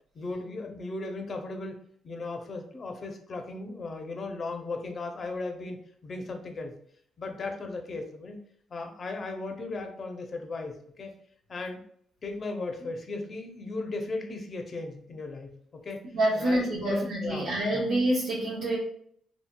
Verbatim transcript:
You would be, you would have been comfortable, you know, office office clocking, uh, you know, long working hours. I would have been doing something else, but that's not the case. I mean, uh, I I want you to act on this advice, okay? And take my word for it. Seriously, you will definitely see a change in your life, okay? And Definitely, uh, definitely. yeah, yeah. I'll be sticking to